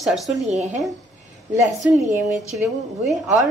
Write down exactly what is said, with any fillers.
सरसों लिए हैं, लहसुन लिए हुए छिले हुए और